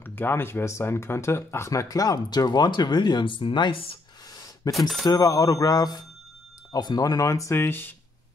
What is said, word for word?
gar nicht, wer es sein könnte. Ach, na klar, Javonte Williams, nice. Mit dem Silver Autograph auf neunundneunzig.